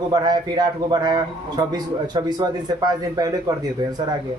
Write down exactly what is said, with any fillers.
को बढ़ाया, फिर आठ को बढ़ाया, छब्बीस छब्बीसवां दिन से पाँच दिन पहले कर दिए तो आंसर आ गया।